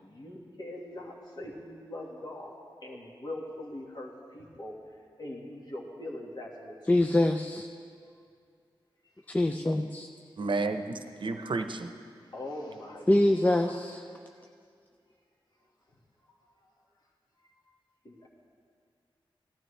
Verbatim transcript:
You cannot say you love God and willfully hurt people and use your feelings as an excuse. Jesus. Jesus. Man, you preaching. Oh my Jesus. God.